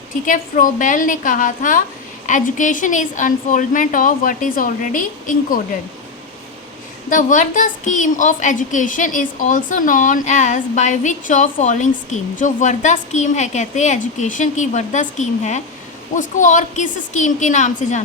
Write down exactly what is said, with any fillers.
ठीक है। फ्रोबेल ने कहा था education is unfoldment of what is already encoded. The Wardha scheme of education is also known as by which of following scheme. जो Wardha scheme है, कहते हैं एजुकेशन की वर्धा स्कीम है, उसको और किस स्कीम के नाम से जाना